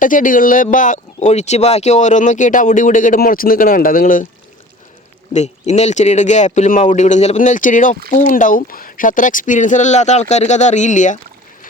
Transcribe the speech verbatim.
ചെടികളിൽ ബാ ഒഴിച്ച് ബാക്കി ഓരോന്നൊക്കെ ആയിട്ട് അവിടെ ഇവിടെ ആയിട്ട് മുളച്ച് നിൽക്കണം കണ്ടോ നിങ്ങൾ? ഇതേ ഈ നെൽച്ചെടിയുടെ ഗ്യാപ്പിലും അവിടെ ഇവിടെ ചിലപ്പോൾ നെൽച്ചെടിയുടെ ഒപ്പവും ഉണ്ടാവും. പക്ഷെ അത്ര എക്സ്പീരിയൻസ് അല്ലാത്ത ആൾക്കാർക്ക് അത് അറിയില്ല.